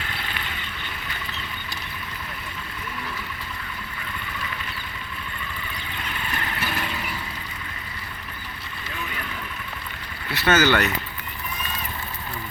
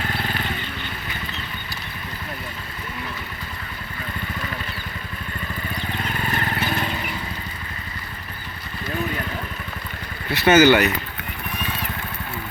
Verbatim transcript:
కృష్ణా జిల్లా.